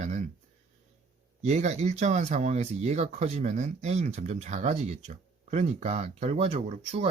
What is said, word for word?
는 얘가 일정한 상황에서 얘가 커지면은 A는 점점 작아지겠죠. 그러니까 결과적으로 Q가